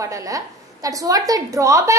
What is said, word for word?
That is what the drawback